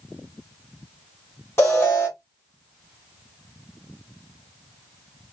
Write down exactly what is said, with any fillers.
(no speech)